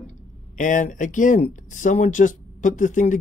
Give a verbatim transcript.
And again, someone just put the thing together.